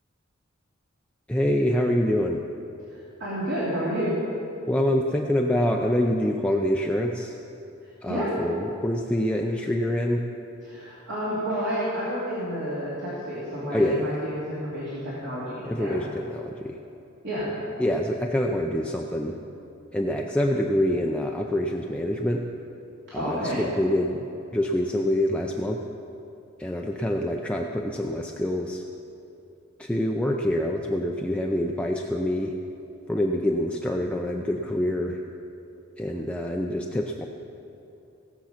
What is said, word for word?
Hey, how are you doing? Well, I'm thinking about, I know you do quality assurance uh, for what is the uh, industry you're in? Oh, yeah, yeah, information technology. Yeah, so I kind of want to do something in that because I have a degree in uh, operations management. Uh, just completed just recently, last month, and I've kind of like tried putting some of my skills to work here. I was wondering if you have any advice for me for maybe getting started on a good career and uh, and just tips.